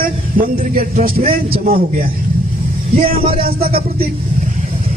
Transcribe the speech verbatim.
मंदिर के ट्रस्ट में जमा हो गया है। ये हमारे आस्था का प्रतीक